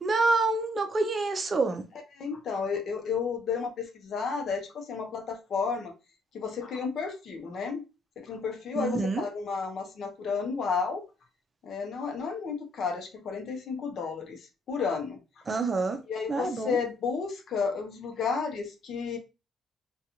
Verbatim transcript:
Não, não conheço. É, então, eu, eu, eu dei uma pesquisada, é tipo assim, uma plataforma que você cria um perfil, né? Você cria um perfil, aí você Uhum. paga uma, uma assinatura anual, é, não, é- não é muito caro, acho que é quarenta e cinco dólares por ano. Aham. E aí Ah, é bom. você busca os lugares que